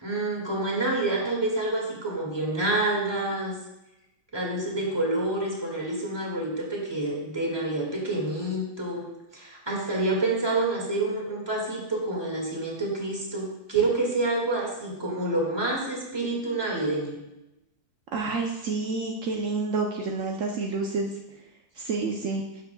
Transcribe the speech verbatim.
Mm, como es Navidad, tal vez algo así como guirnaldas, las luces de colores, ponerles un arbolito peque- de Navidad pequeñito. Hasta había pensado en hacer un, un pasito con el nacimiento de Cristo. Quiero que sea algo así, como lo más espíritu navideño. Ay, sí, qué lindo, guirnaldas y luces. Sí, sí.